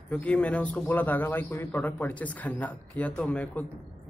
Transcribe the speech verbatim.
क्योंकि मैंने उसको बोला था अगर भाई कोई भी प्रोडक्ट परचेस करना किया तो मेरे को